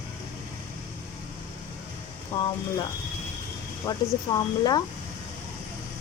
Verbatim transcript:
Formula. What is the formula?